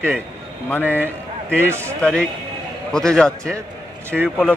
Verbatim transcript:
কে মানে তেইশ তারিখ হতে যাচ্ছে, সেই উপলক্ষে